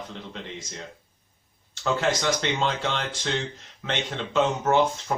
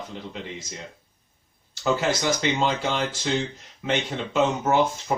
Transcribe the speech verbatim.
a little bit easier. Okay, so that's been my guide to making a bone broth from